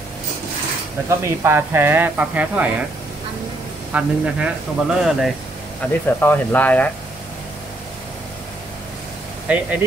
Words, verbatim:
แล้วก็มีปลาแท้ปลาแท้เท่าไหร่ฮะพันหนึ่งนะฮะโซเบอร์เลอร์เลยอันนี้เสือต่อเห็นลายแล้วไอ้ไอ้